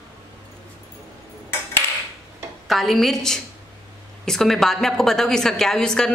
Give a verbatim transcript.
काली मिर्च, इसको मैं बाद में आपको बताऊंगी इसका क्या यूज करना